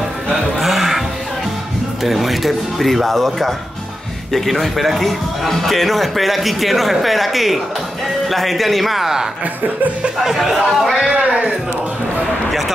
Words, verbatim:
Ah, tenemos este privado acá. Y aquí nos espera aquí. ¿Qué nos espera aquí? ¿Qué nos espera aquí? La gente animada. Ya está.